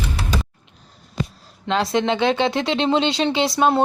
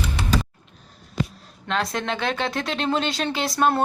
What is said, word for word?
નાસિરનગર કથિત ડિમોલિશન કેસમાં